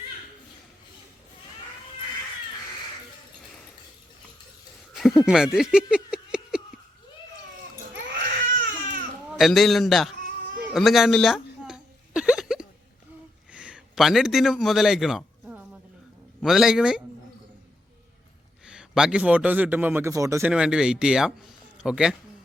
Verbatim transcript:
മതി. എന്തെങ്കിലും ഉണ്ടാ? ഒന്നും കാണില്ല. പണിയെടുത്തിന് മുതലായിക്കണോ? മുതലായിക്കണേ. ബാക്കി ഫോട്ടോസ് കിട്ടുമ്പോൾ നമുക്ക് ഫോട്ടോസിന് വേണ്ടി വെയിറ്റ് ചെയ്യാം. ഓക്കെ.